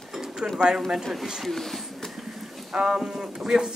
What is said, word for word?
to environmental issues. Um, we have